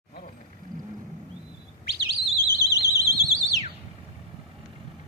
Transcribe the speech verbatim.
(no speech)